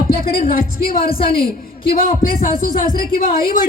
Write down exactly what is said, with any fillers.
आपल्याकडे राजकीय वारसाने किंवा आपले सासू सासरे किंवा आई वडील